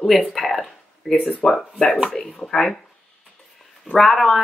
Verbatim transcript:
lint pad, I guess is what that would be, okay? Right on